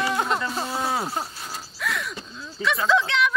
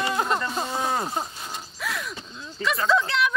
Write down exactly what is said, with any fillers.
Gusto